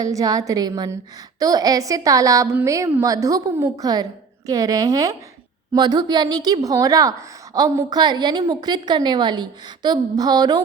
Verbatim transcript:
चल जात रे मन। तो ऐसे तालाब में मधुप मुखर कह रहे हैं, मधुप यानी कि भौरा और मुखर यानी मुखरित करने वाली, तो भौरों